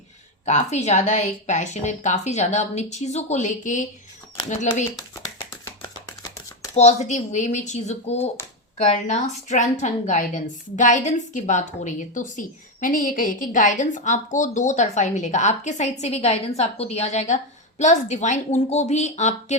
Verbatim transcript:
काफ़ी ज़्यादा एक पैशनेट, काफ़ी ज़्यादा अपनी चीज़ों को लेके मतलब एक पॉजिटिव वे में चीज़ों को करना, स्ट्रेंथ एंड गाइडेंस। गाइडेंस की बात हो रही है तो सी मैंने ये कही कि गाइडेंस आपको दो तरफा ही मिलेगा। आपके साइड से भी गाइडेंस आपको दिया जाएगा, प्लस डिवाइन उनको भी आपके